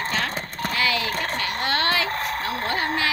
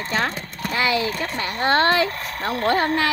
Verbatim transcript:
Đây các bạn ơi, đoạn buổi hôm nay